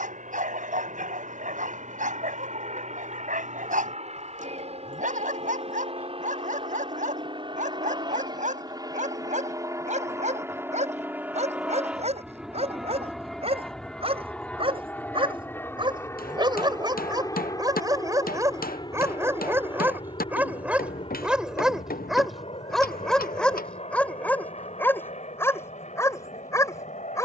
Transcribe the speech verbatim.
(no speech)